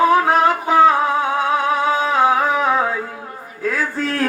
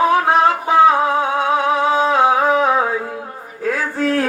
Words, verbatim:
না পাই